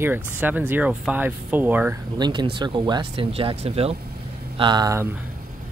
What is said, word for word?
Here at seven zero five four Lincoln Circle West in Jacksonville. Um,